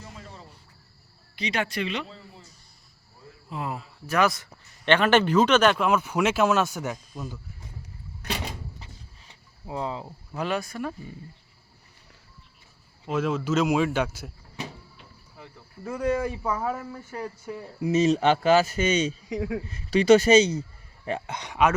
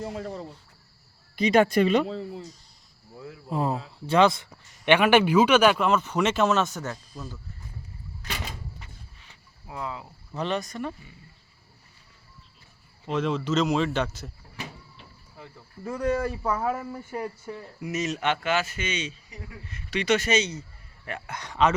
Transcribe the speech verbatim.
কি ডাকছে এগুলো? ও জাস্ট এখানটায় ভিউটা দেখো, আমার ফোনে কেমন আসছে দেখ বন্ধু। ওয়াও, ভালো আসছে না? ওই দেখো দূরে ময়ূর ডাকছে, দূরে ওই পাহাড়ে মিশে নীল আকাশে। তুই তো সেই আরো